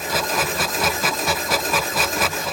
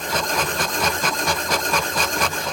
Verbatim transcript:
(no speech)